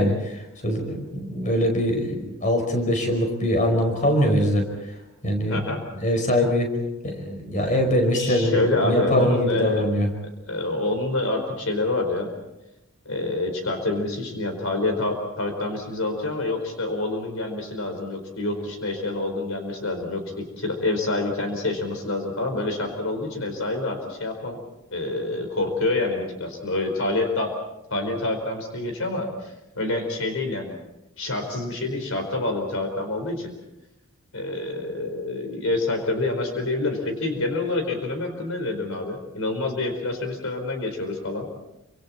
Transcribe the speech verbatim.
Yani böyle bir altın beş yıllık bir anlam kalmıyor o yüzden. Yani Aha. ev sahibi e, ya ev benim Şöyle isterim abi yaparım onun gibi e, davranıyor. e, onun da artık şeyleri var ya. E, çıkartabilmesi için yani tahliye taah taahhütnamesi bize alacak ama yok işte oğlunun gelmesi lazım, yok işte yurt dışında yaşayan oğlunun gelmesi lazım, yok işte kira- ev sahibi kendisi yaşaması lazım falan, böyle şartlar olduğu için ev sahibi de artık şey yapmak e, korkuyor yani bir tık aslında. Öyle tahliye, ta, tahliye taahhütnamesi diye geçiyor ama öyle şey değil yani, şartsız bir şey değil, şarta bağlı bir taahhütname olduğu için e, ev sahipleri de yanaşmaya diyebiliriz. Peki genel olarak ekonomi hakkında ne dedin abi? İnanılmaz bir enflasyonist dönemden geçiyoruz falan.